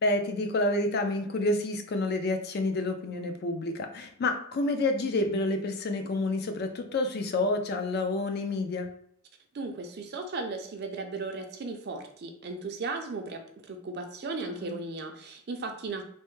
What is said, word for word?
Beh, ti dico la verità, mi incuriosiscono le reazioni dell'opinione pubblica, ma come reagirebbero le persone comuni, soprattutto sui social o nei media? Dunque, sui social si vedrebbero reazioni forti, entusiasmo, pre- preoccupazione e anche ironia. Infatti, in